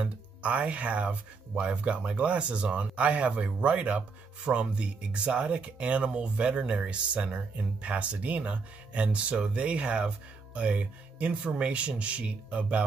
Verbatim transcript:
And I have, why I've got my glasses on, I have a write-up from the Exotic Animal Veterinary Center in Pasadena. And so they have a information sheet about